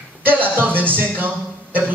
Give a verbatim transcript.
Elle attend vingt-cinq ans.